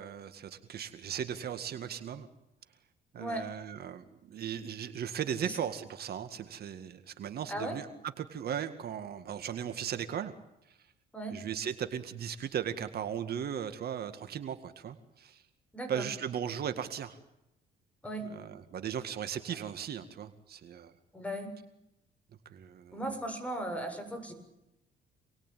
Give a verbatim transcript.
heu, c'est un truc que je fais j'essaie de faire aussi au maximum. Ouais. Heu et j je fais des efforts aussi pour ça, hein. C'est c'est parce que maintenant c'est Ah devenu ouais? un peu plus ouais, quand par exemple j'emmène mon fils à l'école, je Ouais. vais essayer de taper une petite discute avec un parent ou deux, heu, tu vois, heu, tranquillement quoi, tu vois? Pas D'accord. juste le bonjour et partir. Ouais. Heu, bah, des gens qui sont réceptifs, hein, aussi, hein, tu vois? C'est, heu Bah, oui. donc Moi heu franchement, heu, à chaque fois que j'ai